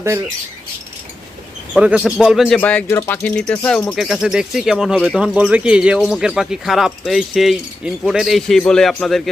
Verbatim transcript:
ওর কাছে বলবেন যে ভাই এক জোড়া পাখি নিতে চাই, অমুকের কাছে দেখছি কেমন হবে, তখন বলবে কি যে অমুকের পাখি খারাপ, এই সেই ইনপুটের এই সেই বলে আপনাদেরকে